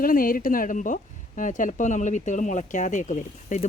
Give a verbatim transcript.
വിത്തുകൾ നേരിട്ട് നടുമ്പോൾ ചിലപ്പോൾ നമ്മൾ വിത്തുകൾ മുളയ്ക്കാതെയൊക്കെ വരും. അപ്പോൾ ഇത്